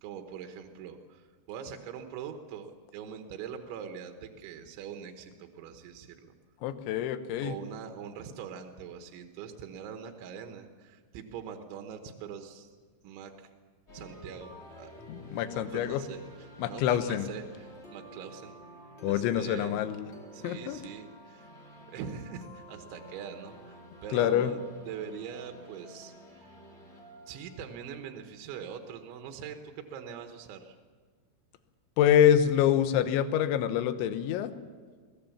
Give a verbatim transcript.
Como por ejemplo, voy a sacar un producto y aumentaría la probabilidad de que sea un éxito, por así decirlo. Ok, ok. O una, o un restaurante o así. Entonces tener una cadena tipo McDonald's, pero es Mac Santiago. Mac Santiago. No sé. McClausen. No, no sé. McClausen. Oye, este, no suena mal. Sí, sí. Hasta queda, ¿no? Pero claro. Debería, pues... Sí, también en beneficio de otros, ¿no? No sé, ¿tú qué planeabas usar? Pues lo usaría para ganar la lotería